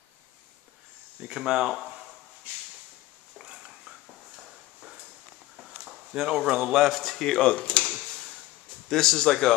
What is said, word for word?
You come out. Then over on the left here, oh, this is like a